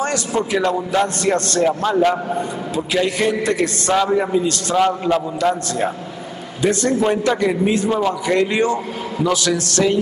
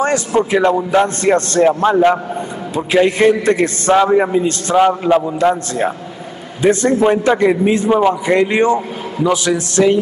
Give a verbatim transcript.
No es porque la abundancia sea mala, porque hay gente que sabe administrar la abundancia. Des en cuenta que el mismo Evangelio nos enseña